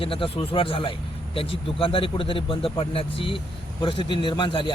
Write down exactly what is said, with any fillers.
आता सुळसुळाट झाला आहे, त्यांची दुकानदारी कुठेतरी बंद पडण्याची परिस्थिती निर्माण झाली आहे।